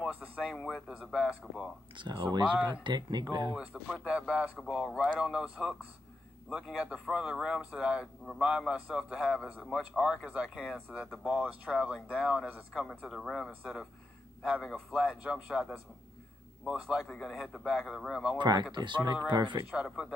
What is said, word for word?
almost the same width as a basketball. It's so always about technique. My goal is to put that basketball right on those hooks, looking at the front of the rim so that I remind myself to have as much arc as I can so that the ball is traveling down as it's coming to the rim instead of having a flat jump shot that's most likely going to hit the back of the rim. I want to look at the front of the rim and just try to put that